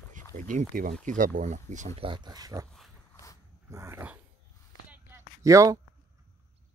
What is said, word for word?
És hogy impi van, kizabolnak, viszontlátásra mára. Jó?